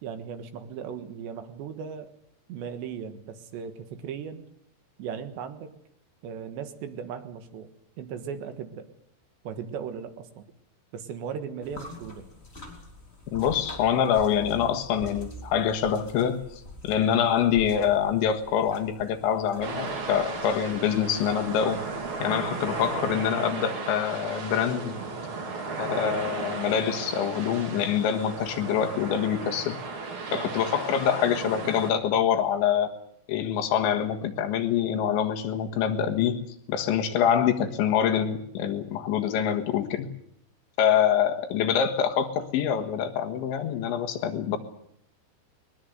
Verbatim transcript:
يعني هي مش محدودة قوي، هي محدودة ماليا بس كفكريا. يعني انت عندك آه، ناس تبدأ معاك المشروع، انت ازاي بقى تبدأ وهتبدأ ولا لا اصلا؟ بس الموارد المالية محدودة. بص، هو انا لو يعني انا اصلا يعني في حاجه شبه كده، لان انا عندي عندي افكار وعندي حاجات عاوز اعملها كافكار، يعني بيزنس ان انا ابداه. يعني انا كنت بفكر ان انا ابدا آه، براند آه، ملابس او هدوم، لان ده المنتشر دلوقتي وده اللي بيكسب. فكنت بفكر ابدا حاجه شبه كده، وبدات ادور على ايه المصانع اللي ممكن تعمل لي، ايه نوع القماش اللي ممكن ابدا بيه. بس المشكله عندي كانت في الموارد المحدوده زي ما بتقول كده. فاللي بدأت أفكر فيه أو اللي بدأت أعمله، يعني إن أنا بسأل